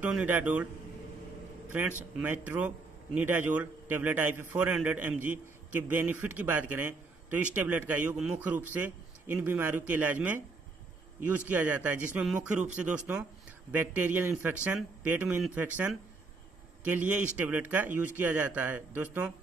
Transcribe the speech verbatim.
Metronidazole friends, metronidazole tablet I P four hundred M G के benefit की बात करें तो इस टेबलेट का योग मुख्य रूप से इन बीमारियों के इलाज में यूज किया जाता है, जिसमें मुख्य रूप से दोस्तों बैक्टीरियल इन्फेक्शन, पेट में इन्फेक्शन के लिए इस टेबलेट का यूज किया जाता है। दोस्तों